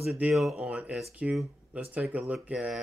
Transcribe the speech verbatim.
the deal on S Q. Let's take a look at